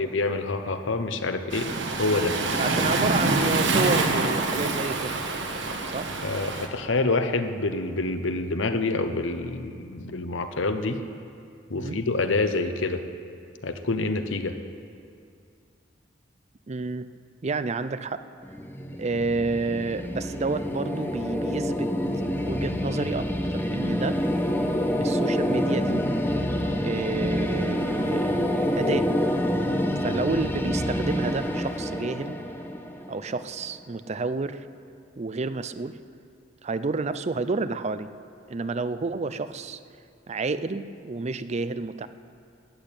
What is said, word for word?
بيعمل ها ها ها مش عارف ايه هو ده. عشان عبارة عن صور وحاجات زي كده صح؟ آه، اتخيل واحد بال... بال... بالدماغ دي او بال... بالمعطيات دي وفي ايده اداة زي كده، هتكون ايه النتيجة؟ امم يعني عندك حق. آه بس دوت برضو بي- بيثبت وجهة نظري اكتر ان ده السوشيال ميديا دي آه أداة. فلو اللي بيستخدمها ده شخص جاهل او شخص متهور وغير مسؤول هيضر نفسه وهيضر اللي حواليه. انما لو هو شخص عاقل ومش جاهل متع